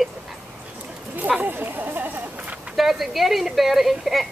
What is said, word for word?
Does it get any better in